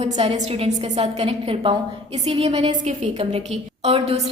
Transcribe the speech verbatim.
बहुत सारे स्टूडेंट्स के साथ कनेक्ट कर पाऊँ, इसीलिए मैंने इसकी फ़ी कम रखी। और दूसरा